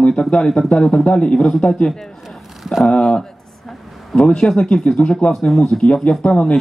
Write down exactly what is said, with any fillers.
і так далі, і так далі, і так далі. І в результаті е, величезна кількість дуже класної музики. Я, я впевнений,